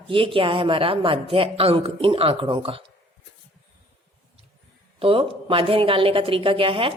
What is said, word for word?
ये क्या है हमारा माध्य अंक इन आंकड़ों का। तो माध्य निकालने का तरीका क्या है,